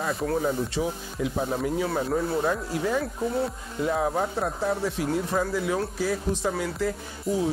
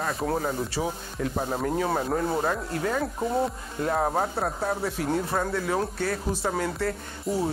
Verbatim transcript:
a cómo la luchó el panameño Manuel Morán, y vean cómo la va a tratar de definir Fran de León, que justamente uy,